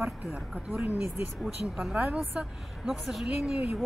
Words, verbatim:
Портер, который мне здесь очень понравился, но, к сожалению, его